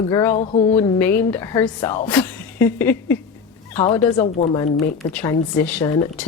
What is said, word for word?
A girl who named herself. How does a woman make the transition to